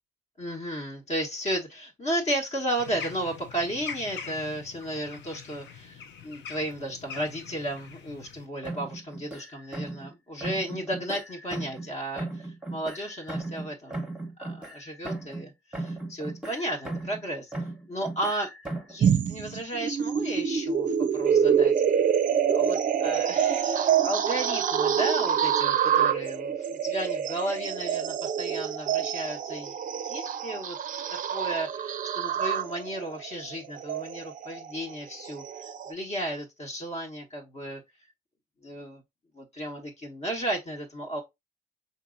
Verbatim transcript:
Мгм. То есть всё это ну, это, я б сказала, да, это новое поколение, это всё, наверно, то, что, м, твоим даже там родителям, и уж тем более бабушкам, дедушкам, наверно, уже не догнать, не понять. А молодежь, она вся в этом, а, живет, и всё это понятно, это прогресс. Ну, а если ты не возражаешь, могу я еще вопрос задать? А вот, а, алгоритмы, да, вот эти вот, которые в у тебя они в голове, наверно, постоянно вращаются. Есть ли вот такое, что на твою манеру вообще жить, на твою манеру поведения всю влияет вот это желание как бы, э, вот прямо-таки нажать на этот ма ал